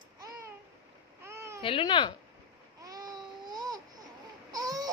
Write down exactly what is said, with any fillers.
খেলু না।